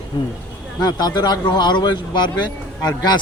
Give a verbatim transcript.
হুম না তাদের আগ্রহ আরও বাড়বে আর গাছ